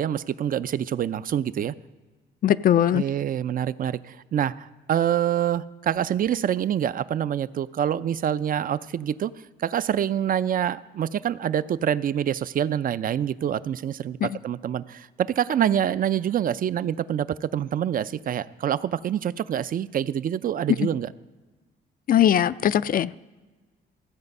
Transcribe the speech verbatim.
Ya meskipun nggak bisa dicobain langsung gitu ya. Betul. Oke, menarik menarik. Nah, eee, Kakak sendiri sering ini nggak, apa namanya tuh, kalau misalnya outfit gitu, Kakak sering nanya maksudnya kan ada tuh tren di media sosial dan lain-lain gitu atau misalnya sering dipakai Mhm. teman-teman. Tapi Kakak nanya nanya juga nggak sih, na minta pendapat ke teman-teman nggak sih? Kayak, "Kalau aku pakai ini cocok nggak sih?" Kayak gitu-gitu tuh ada Mhm. juga nggak? Oh iya, cocok sih.